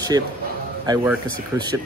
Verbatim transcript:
ship. I work as a cruise ship